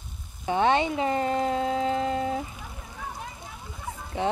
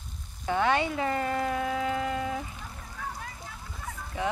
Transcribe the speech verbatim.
Skyler.